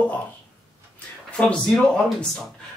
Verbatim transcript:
R. From zero R we'll start.